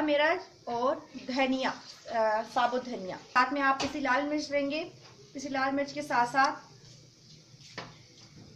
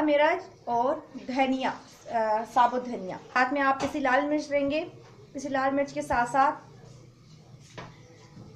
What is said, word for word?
मिर्च और धनिया, साबुत धनिया, साथ में आप पिसी लाल मिर्च लेंगे। पिसी लाल मिर्च के साथ साथ